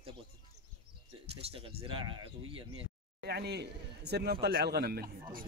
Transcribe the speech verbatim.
تبغى تشتغل زراعة عضوية مية يعني صرنا نطلع الغنم من هنا.